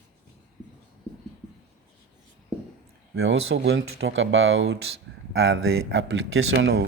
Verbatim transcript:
We are also going to talk about uh, the application of